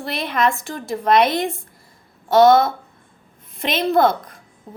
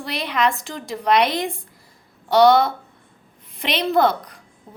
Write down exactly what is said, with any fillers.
way has to devise a framework